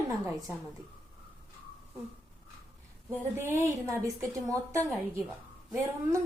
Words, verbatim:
ഒരെണ്ണം കഴിച്ചാൽ മതി. വെറുതെ ഇരുന്ന് ആ ബിസ്ക്കറ്റ് മൊത്തം കഴുകിവ, വേറൊന്നും